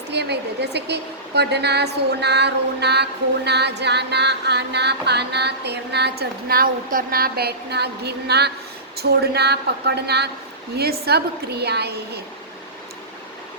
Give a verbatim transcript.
इसलिए मैं इधर, जैसे कि पढ़ना, सोना, रोना, खोना, जाना, आना, पाना, तैरना, चढ़ना, उतरना, बैठना, गिरना, छोड़ना, पकड़ना, ये सब क्रियाएं हैं।